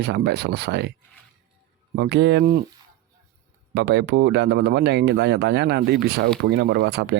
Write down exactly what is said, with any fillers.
sampai selesai. Mungkin Bapak Ibu dan teman-teman yang ingin tanya-tanya nanti bisa hubungi nomor WhatsApp yang